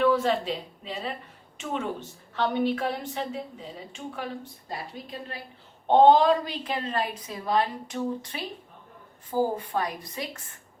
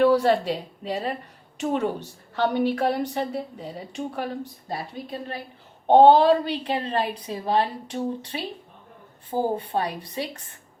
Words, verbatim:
rows are there? There are two rows. How many columns are there? There are two columns. That we can write. Or we can write, say, one, two, three, four, five, six,